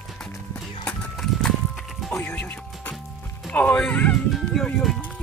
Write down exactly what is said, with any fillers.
Oi, oi, oi. Oi, oi, oi.